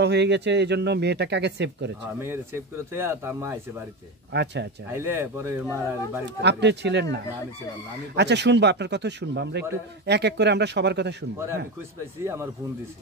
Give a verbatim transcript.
হয়ে গেছে এইজন্য মেয়েটাকে আগে সেভ করেছে। হ্যাঁ মেয়ের সেভ করেছে আর তার মা আইছে বাড়িতে। আচ্ছা আচ্ছা আইলে পরে মা বাড়িতে আপনি ছিলেন না? আমি ছিলাম না। আমি আচ্ছা শুনবো আপনার কথা শুনবো আমরা একটু এক এক করে আমরা সবার কথা শুনবো। পরে আমি খুঁজ পাইছি আমার ফোন দিছি।